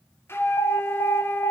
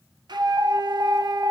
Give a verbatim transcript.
(no speech)